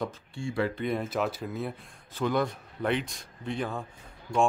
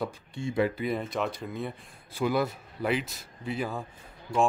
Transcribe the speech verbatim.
सबकी बैटरियाँ हैं चार्ज करनी है। सोलर लाइट्स भी यहाँ गाँव